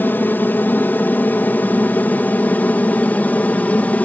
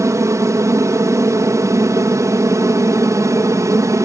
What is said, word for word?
(no speech)